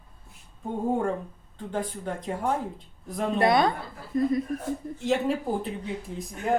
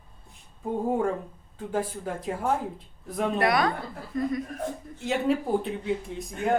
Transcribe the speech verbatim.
по горам туди-сюди тягають за ноги, да? Як не потріб якийсь. Я